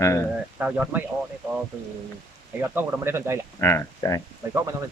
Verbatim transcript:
ดาวยอดไม่ออกเนี่ยก็คือไอยอดก็เราไม่ได้สนใจแหละอ่าใช่ไอก็ไม่ต้อง